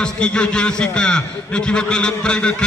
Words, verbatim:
Jessica equivoca la entrega.